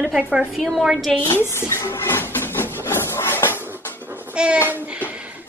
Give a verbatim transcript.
Winnipeg for a few more days. And